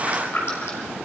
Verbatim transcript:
(no speech)